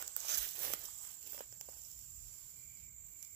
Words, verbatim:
(no speech)